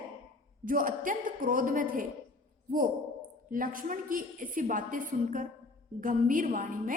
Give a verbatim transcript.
जो अत्यंत क्रोध में थे, वो लक्ष्मण की ऐसी बातें सुनकर गंभीर वाणी में